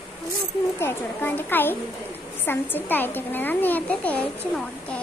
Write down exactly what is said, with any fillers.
തേച്ച് കൊടുക്കാം. അതിൻ്റെ കൈ സംച്ചിട്ടായിട്ടിരിക്കണേ. ഞാൻ നേരത്തെ തേച്ച് നോക്കേ.